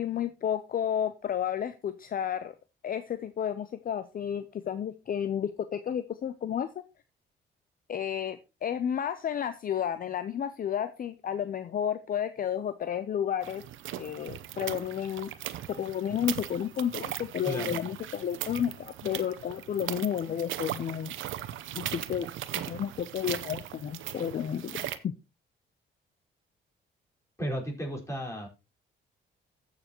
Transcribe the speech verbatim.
muy poco probable escuchar ese tipo de música así, quizás que en discotecas y cosas como esas. Eh, es más en la ciudad, en la misma ciudad sí, a lo mejor puede que dos o tres lugares eh, predominen, se predominen y se conozcan un poco porque la, la Claro. música electrónica, pero acá por lo menos donde yo estoy, no, así que tenemos que viajar con esto predomina. Pero a ti te gusta